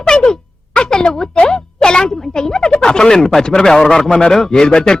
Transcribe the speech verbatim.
అయిపోయింది. అసలు నువ్వు ఊతే ఎలాంటి మంట అయినా తగ్గిపోతుంది. అసలు నేను పచ్చిమిరప ఎవరు కొరకమన్నారు? ఏది పడితే